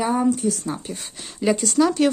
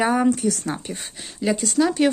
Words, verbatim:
Для кюснапів. Для кюснапів